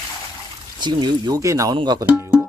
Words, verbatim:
지금 요, 요게 나오는 것 같거든요. 요거.